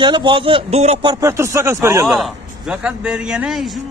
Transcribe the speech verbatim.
Yani bazı doğru parper tırsak asper geldiler. Zakat bergene işim